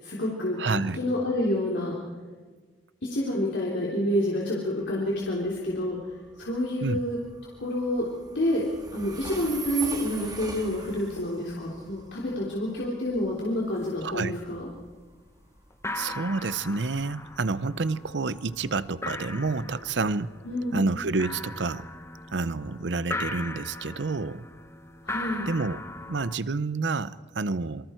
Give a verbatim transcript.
すごく活はい。気のあるような市場みたいなイメージがちょっと浮かんできたんですけど、そういうん。うところで、あの、市場みたいに売られているようなフルーツなんですか？その食べた状況っていうのはどんな感じだったんはい。ですか？そうですね。あの、ほんとにこう、市場とかでもたくさん、うん。あの、フルーツとか、あの、売られてるんですけど、はい。でも、まあ、自分が、あの